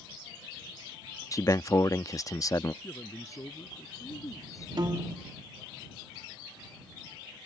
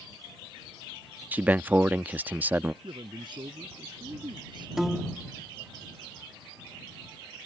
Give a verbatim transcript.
She bent forward and kissed him suddenly.